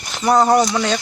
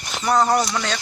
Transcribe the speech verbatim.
માં હાવ મને એક